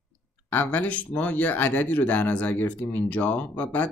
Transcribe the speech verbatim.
اولش ما یه عددی رو در نظر گرفتیم اینجا و بعد